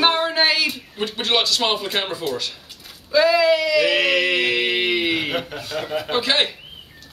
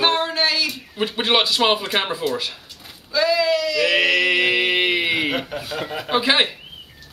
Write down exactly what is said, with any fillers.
Marinade. Would, would you like to smile for the camera for us? Hey! Hey. Okay.